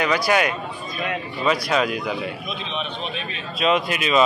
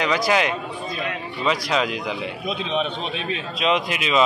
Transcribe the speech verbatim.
बच्चा है बच्चा जी चले चौथी दीवार